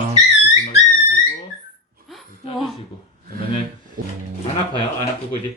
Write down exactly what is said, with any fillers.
조심하게 들어주시고 짜주시고 그러면은 안 아파요? 안 아프고 이제